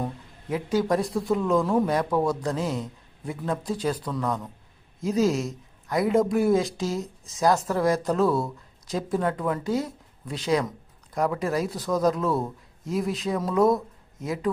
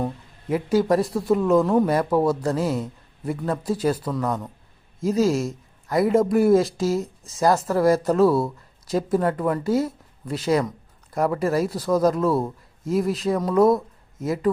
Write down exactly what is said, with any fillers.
ఎట్టి పరిస్థితుల్లోనూ మేపవద్దని విజ్ఞప్తి చేస్తున్నాను. ఇది ఐడబ్ల్యూఎస్టీ శాస్త్రవేత్తలు చెప్పినటువంటి విషయం. కాబట్టి రైతు సోదరులు ఈ విషయంలో ఎటు